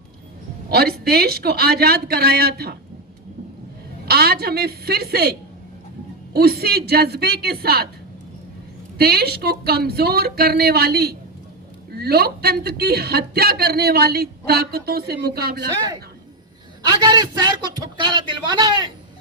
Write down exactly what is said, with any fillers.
और इस देश को आजाद कराया था। आज हमें फिर से उसी जज्बे के साथ देश को कमजोर करने वाली, लोकतंत्र की हत्या करने वाली ताकतों से मुकाबला करना है। अगर इस शहर को छुटकारा दिलवाना है